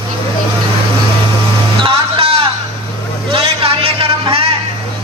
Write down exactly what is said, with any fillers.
आज का जो ये कार्यक्रम है